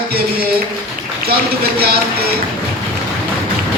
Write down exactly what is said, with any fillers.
के लिए चंद विज्ञान के